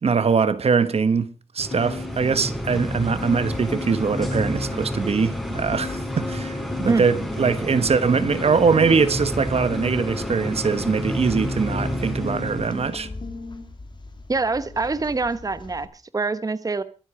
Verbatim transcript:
not a whole lot of parenting stuff, I guess. I, I, might, I might just be confused about what a parent is supposed to be. Uh, like, mm. I, like, and so, or, or maybe it's just like a lot of the negative experiences made it easy to not think about her that much. Yeah, that was, I was going to get onto that next, where I was going to say, like,